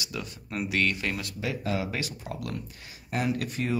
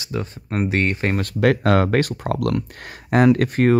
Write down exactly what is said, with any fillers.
the, the famous ba uh, basal problem. And if you